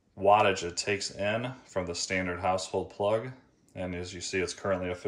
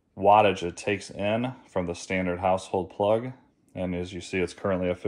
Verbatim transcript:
wattage it takes in from the standard household plug. And as you see, it's currently a